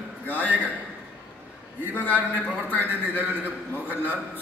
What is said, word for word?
ഗായകൻ ജീവകാരുണ്യ പ്രവർത്തകൻ എന്ന നിലകളിലും മോഹൻലാൽ